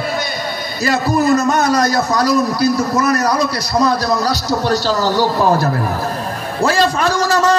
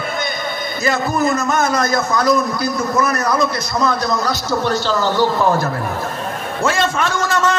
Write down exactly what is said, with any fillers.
ইয়াকুলুনা মা লা ইয়াফআলুন, কিন্তু কোরআনের আলোকে সমাজ এবং রাষ্ট্র পরিচালনার লোক পাওয়া যাবে না। ওয়া ইয়াফআলুনা মা